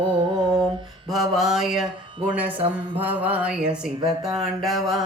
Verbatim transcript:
ஓம் பவாய குணசம்பவாய சிவதாண்டவா